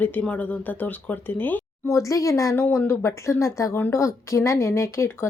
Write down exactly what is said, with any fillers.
ರೀತಿ ಮಾಡೋದು ಅಂತ ತೋರಿಸ್ಕೊಡ್ತೀನಿ. ಮೊದಲಿಗೆ ನಾನು ಒಂದು ಬಟ್ಲನ್ನ ತಗೊಂಡು ಅಕ್ಕಿನ ನೆನೆಯಕ್ಕೆ ಇಟ್ಕೊ